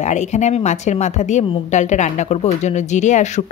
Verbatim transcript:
আর এখানে আমি মাছের মাথা দিয়ে মুগ ডালটা রান্না করব, ওই জন্য জিরে আর শুকনো